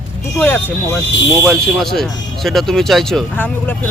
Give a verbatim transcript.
দুটোই আছে, mobile mobile সিম আছে, সেটা তুমি চাইছো? হ্যাঁ, আমি ওগুলো